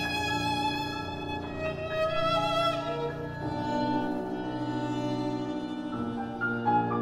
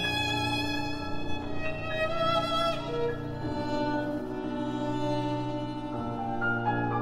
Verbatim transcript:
(no speech)